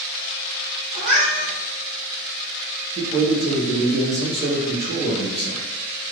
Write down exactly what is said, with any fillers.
Keep waiting until you can regain some sort of control over yourself.